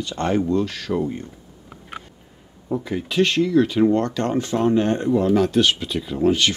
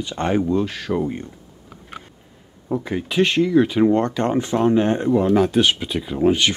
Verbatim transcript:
I will show you. Okay, Tish Egerton walked out and found that, well, not this particular one. She